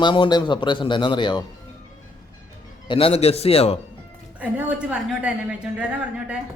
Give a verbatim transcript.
മാമോൻ്റെയും surprise ഉണ്ട്. എന്നാന്നറിയാവോ? എന്നാന്ന് guess ചെയ്യാവോ? എന്നാ കൊച്ചു പറഞ്ഞോട്ടെ, എന്നെ വെച്ചോണ്ട് വരാൻ പറഞ്ഞോട്ടെ.